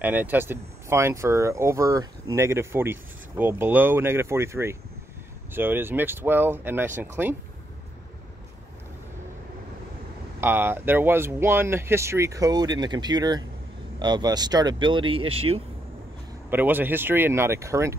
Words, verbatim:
and it tested fine for over negative forty, well, below negative forty-three. So it is mixed well and nice and clean. Uh, there was one history code in the computer of a startability issue, but it was a history and not a current